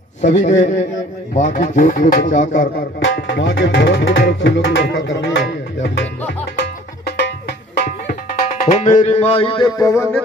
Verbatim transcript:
सभी ने माँ की जोत को बचाकर माँ के भवन की तरफ फूलों की वर्षा करनी है। ओ मेरी माई दे पवन